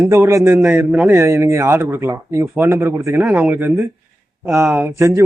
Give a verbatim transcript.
எந்த ஊரில் இருந்து இருந்தாலும் நீங்கள் ஆர்டர் கொடுக்கலாம். நீங்கள் ஃபோன் நம்பர் கொடுத்தீங்கன்னா நான் உங்களுக்கு வந்து செஞ்சு